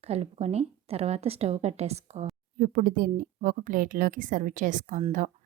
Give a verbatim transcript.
కలుపుకొని తర్వాత స్టవ్ కట్టేసుకో. ఇప్పుడు దీన్ని ఒక ప్లేట్లోకి సర్వ్ చేసుకుందాం.